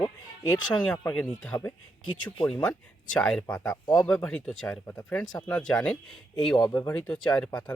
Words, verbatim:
এর সঙ্গে আপনাকে নিতে হবে কিছু পরিমাণ চায়ের পাতা, অব্যবহৃত চায়ের পাতা। ফ্রেন্ডস, আপনারা জানেন এই অব্যবহৃত চায়ের পাতার